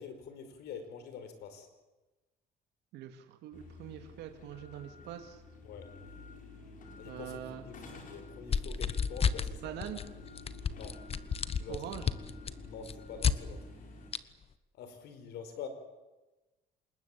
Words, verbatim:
est le premier fruit à être mangé dans l'espace? Le, fru- le premier fruit à être mangé dans l'espace. Ouais. Vas-y, pense au Euh, premier fruit, le premier fruit auquel tu penses, ouais, c'est ça. banane, Non. Genre, c'est- orange. non, c'est pas non, c'est l'autre. Un fruit, genre, c'est quoi?